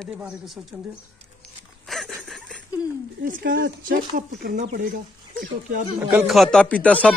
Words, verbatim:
ਇਹਦੇ ਬਾਰੇ ਕੁਝ सोचने दे इसका चेकअप करना पड़ेगा तो क्या कल खाता पीता सब